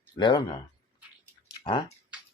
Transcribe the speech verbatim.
Levantar. Hã?